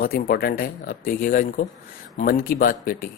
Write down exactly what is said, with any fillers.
बहुत इंपॉर्टेंट है, आप देखिएगा इनको। मन की बात पेटी,